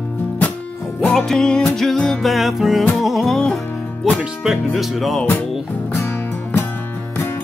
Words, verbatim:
I walked into the bathroom, wasn't expecting this at all.